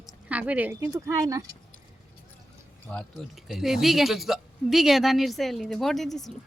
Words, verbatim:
হাগরে কিন্তু খায় না দিগে দিগে দানির সেলি বড় দিছিল